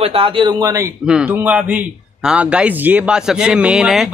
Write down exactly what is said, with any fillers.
बता दिया, दूंगा नहीं, दूंगा भी। हाँ गाइज ये बात सबसे मेन है।